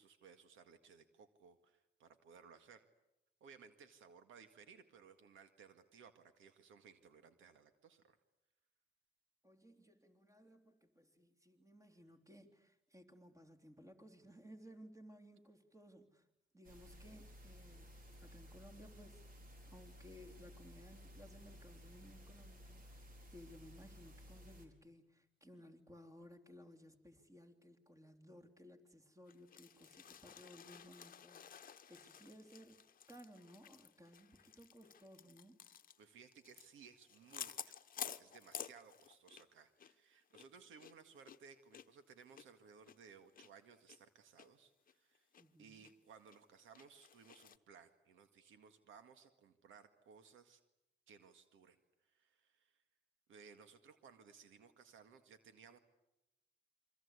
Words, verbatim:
puedes usar leche de coco para poderlo hacer. Obviamente el sabor va a diferir, pero es una alternativa para aquellos que son intolerantes a la lactosa, ¿verdad? Oye, yo tengo una duda porque pues sí, sí me imagino que eh, como pasatiempo la cocina debe ser un tema bien costoso. Digamos que eh, acá en Colombia pues, aunque la comida en plaza de mercado es muy económica, eh, yo me imagino que conseguir que, que una licuadora, que la olla especial, que el colador, que el accesorio, que el cosito para revolver, eso sí debe ser caro, ¿no? Acá es un poquito costoso, ¿no? Pues fíjate que sí es mucho, es demasiado costoso acá. Nosotros tuvimos una suerte, con mi esposa tenemos alrededor de ocho años de estar casados. Uh-huh. Y cuando nos casamos tuvimos un plan y nos dijimos, vamos a comprar cosas que nos duren. Eh, nosotros cuando decidimos casarnos ya teníamos